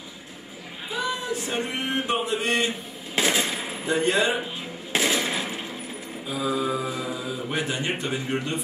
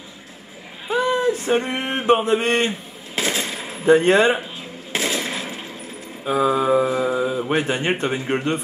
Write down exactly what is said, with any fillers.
Ah, salut Barnabé. Daniel. Euh... Ouais, Daniel, t'avais une gueule de